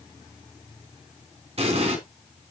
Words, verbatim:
(no speech)